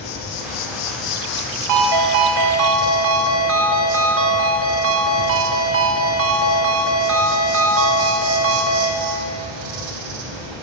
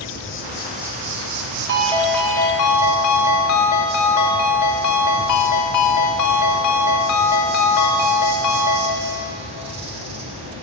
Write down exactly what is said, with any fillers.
(no speech)